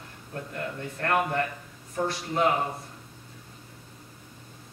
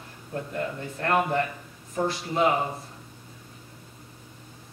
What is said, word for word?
but uh, they found that first love